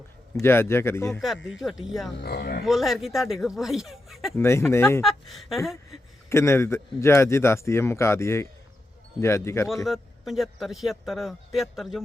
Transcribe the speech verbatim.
ਜਾ ਜਾ ਕਰੀਏ ਉਹ ਘਰ ਦੀ ਛੋਟੀ ਆ ਮੁੱਲ ਹੈ ਕੀ ਤੁਹਾਡੇ ਕੋਲ ਭਾਈ ਨਹੀਂ ਨਹੀਂ ਕਿੰਨੇ ਦੀ ਜਾ ਜੀ ਦੱਸ ਦਈਏ ਮੁਕਾ ਦਈਏ ਜਾ ਜੀ ਕਰਕੇ ਮੁੱਲ ਪਝੱਤਰ ਛਿਹੱਤਰ ਤਿਹੱਤਰ ਜੋ